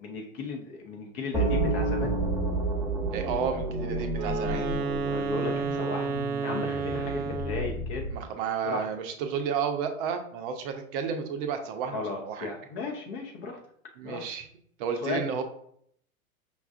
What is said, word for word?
من الجيل من الجيل القديم بتاع زمان. إيه، اه من الجيل القديم بتاع زمان. بيقول لك هتسوحني يا عم، خلينا حاجه في الرايق كده. ما خ- ما مش انت بتقول لي اه ولا ما نقعدش بقى تتكلم وتقول لي بقى تسوحني خلاص وتسوحني. يعني، ماشي ماشي براحتك براحتك. ماشي، انت قلت لي ان سؤال. هو